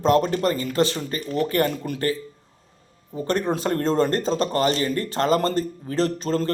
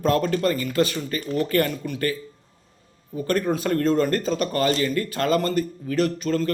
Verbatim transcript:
Property పరంగా interest ఉంటే okay అనుకుంటే ఒకరికి రెండుసార్లు వీడియో చూడండి, తర్వాత కాల్ చేయండి. చాలామంది వీడియో చూడడానికి